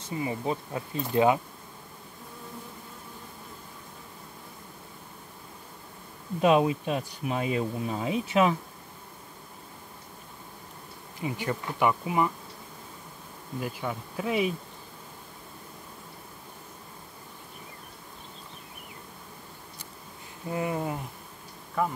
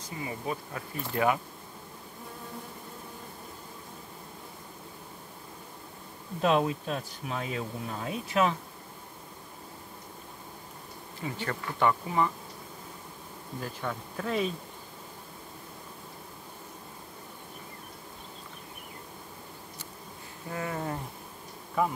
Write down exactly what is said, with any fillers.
Simobot ar fi ideal. Da, uitați, mai e una aici. Început acum. Deci are trei. E...